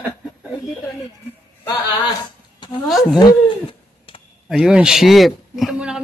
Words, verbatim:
Dito ano yan? Taas! Ayun, sheep. Dito muna kami.